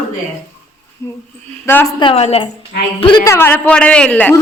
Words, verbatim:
தோசை தவால புது தவால போடவே இல்லை.